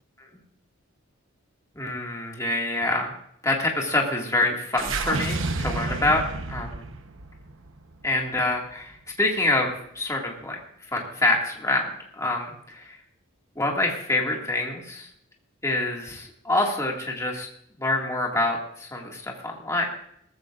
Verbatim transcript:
Mm, yeah, yeah, yeah. That type of stuff is very fun for me to learn about, um, and, uh, speaking of sort of, like, fun facts around, um, one of my favorite things is also to just learn more about some of the stuff online.